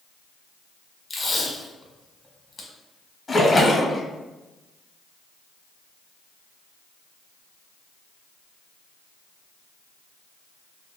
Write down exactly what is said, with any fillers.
(no speech)